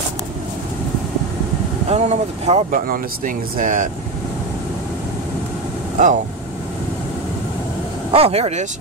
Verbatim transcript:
I don't know what the power button on this thing is at. Oh. Oh, here it is.